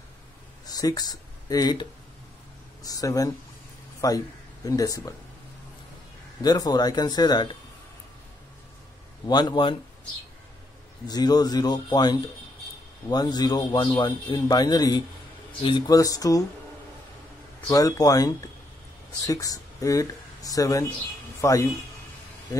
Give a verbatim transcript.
six eight seven five in decibel. Therefore, I can say that one one zero zero point one zero one one in binary is equals to twelve point six eight seven five